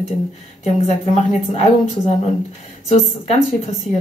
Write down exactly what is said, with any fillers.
Die haben gesagt, wir machen jetzt ein Album zusammen und so ist ganz viel passiert.